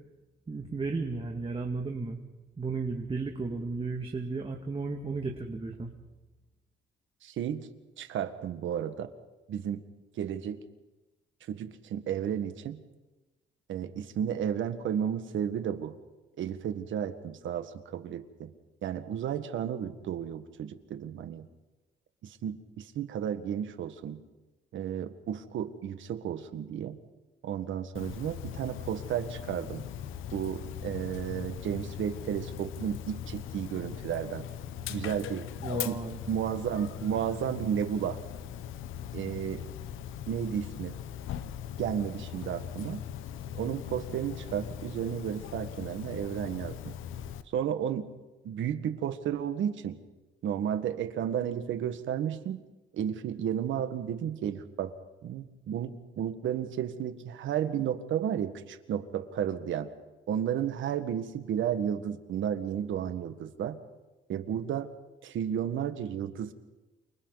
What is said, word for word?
vereyim yani, yer, anladın mı? Bunun gibi birlik olalım gibi bir şey diyor. Aklıma onu, onu getirdi birden. Şeyi çıkarttım bu arada. Bizim gelecek çocuk için, evren için e, ismini Evren koymamın sebebi de bu. Elif'e rica ettim, sağ olsun kabul etti. Yani uzay çağına doğuyor bu çocuk dedim, hani ismi, ismi kadar geniş olsun, e, ufku yüksek olsun diye. Ondan sonra bir tane poster çıkardım. Bu e, James Webb Teleskopu'nun ilk çektiği görüntülerden. Güzel bir, mu- muazzam, muazzam bir nebula. E, neydi ismi? Gelmedi şimdi aklıma. Onun posterini çıkartıp üzerine böyle sağ kenarına evren yazdım. Sonra on büyük bir poster olduğu için normalde ekrandan Elif'e göstermiştim. Elif'i yanıma aldım, dedim ki Elif bak, bulut, bulutların içerisindeki her bir nokta var ya, küçük nokta parıldayan. Onların her birisi birer yıldız. Bunlar yeni doğan yıldızlar. Ve burada trilyonlarca yıldız